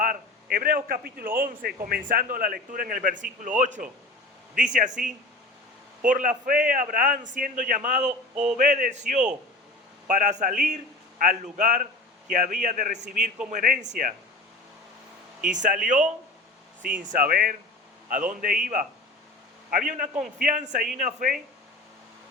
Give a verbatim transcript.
Hebreos capítulo once, comenzando la lectura en el versículo ocho, dice así: por la fe Abraham, siendo llamado, obedeció para salir al lugar que había de recibir como herencia, y salió sin saber a dónde iba. Había una confianza y una fe